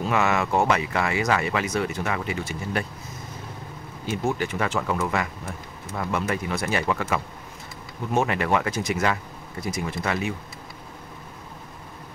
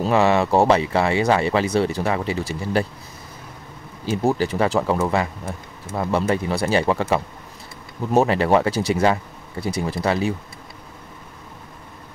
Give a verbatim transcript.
Cũng uh, có bảy cái giải equalizer để chúng ta có thể điều chỉnh trên đây. Input để chúng ta chọn cổng đầu vào. Đây, chúng ta bấm đây thì nó sẽ nhảy qua các cổng. Nút mode này để gọi các chương trình ra, các chương trình mà chúng ta lưu.